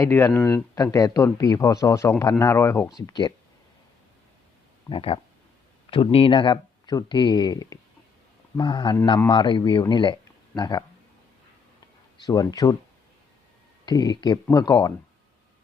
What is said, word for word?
เดือนตั้งแต่ต้นปีพ.ศ. สองพันห้าร้อยหกสิบเจ็ดนะครับชุดนี้นะครับชุดที่มานำมารีวิวนี่แหละนะครับส่วนชุดที่เก็บเมื่อก่อน